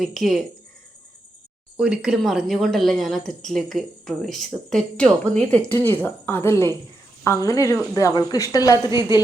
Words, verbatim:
എനിക്ക് ഒരിക്കലും അറിഞ്ഞുകൊണ്ടല്ല ഞാൻ ആ തെറ്റിലേക്ക് പ്രവേശിച്ചത്. തെറ്റോ? അപ്പോൾ നീ തെറ്റും ചെയ്തോ? അതല്ലേ അങ്ങനെ ഒരു ഇത് അവൾക്ക് ഇഷ്ടമില്ലാത്ത രീതിയിൽ